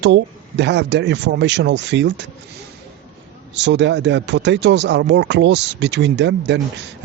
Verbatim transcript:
So they have their informational field. So the, the potatoes are more close between them than